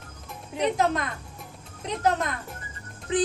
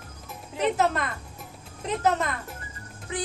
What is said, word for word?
Preethamma Preethamma